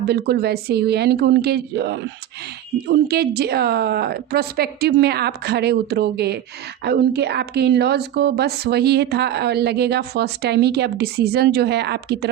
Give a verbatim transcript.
बिल्कुल वैसे ही हुए, यानी कि उनके उनके प्रोस्पेक्टिव में आप खड़े उतरोगे। उनके आपके इन लॉज को बस वही था लगेगा फर्स्ट टाइम ही कि अब डिसीज़न जो है आपकी तरफ